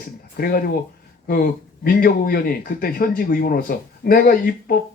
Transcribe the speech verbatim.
그래가지고 그 민경우 의원이 그때 현직 의원으로서 내가 입법